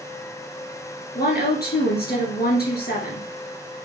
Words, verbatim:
one oh two instead of one two seven.